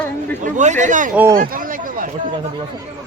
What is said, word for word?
ও ঠিক আছে ঠিক আছে